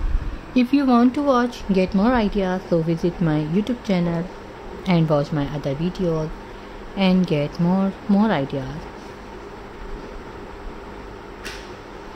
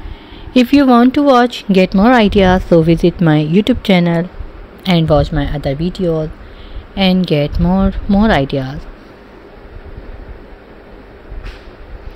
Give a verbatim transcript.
If you want to watch, get more ideas, so visit my YouTube channel and watch my other videos and get more more ideas.